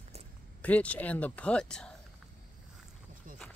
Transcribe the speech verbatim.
pitch and the putt.